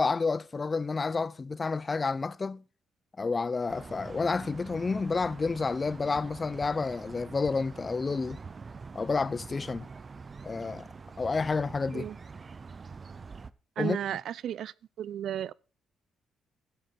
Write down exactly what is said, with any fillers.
عندي وقت فراغ ان انا عايز اقعد في البيت اعمل حاجه على المكتب او على ف... وانا قاعد في البيت عموما بلعب جيمز على اللاب، بلعب مثلا لعبه زي فالورانت او لول، او بلعب بلاي ستيشن، آه، او اي حاجه من الحاجات دي. مم. انا وممكن اخري اخري في ال-